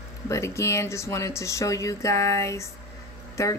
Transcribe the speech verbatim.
But again, just wanted to show you guys